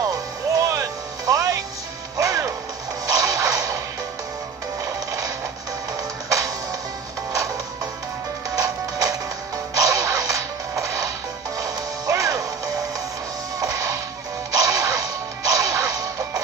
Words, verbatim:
One, fight!